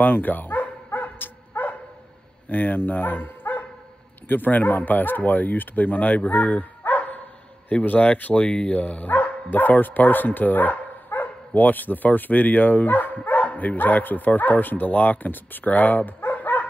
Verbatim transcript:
phone call. And uh, a good friend of mine passed away. He used to be my neighbor here. He was actually uh, the first person to watch the first video. He was actually the first person to like and subscribe.